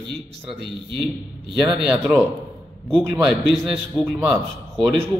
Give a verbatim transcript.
Στρατηγική για έναν ιατρό. Google My Business, Google Maps. Χωρίς Google